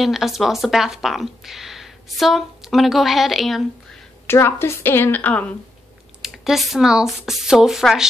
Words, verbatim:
as well as a bath bomb. So I'm gonna go ahead and drop this in. Um, this smells so fresh